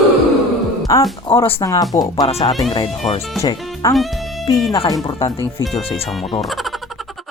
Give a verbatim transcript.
At oras na nga po para sa ating Red Horse Check, ang pinaka-importanting feature sa isang motor.